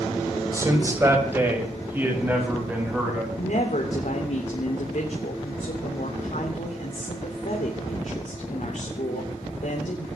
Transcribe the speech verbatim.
Since that day, he had never been heard of. Never did I meet an individual who took a more kindly and sympathetic interest in our school than did